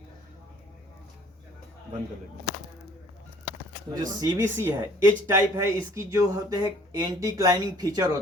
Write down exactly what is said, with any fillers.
बंद कर लेंगे। जो सीवीसी है एच टाइप है, इसकी जो होते हैं एंटी क्लाइमिंग फीचर होता है।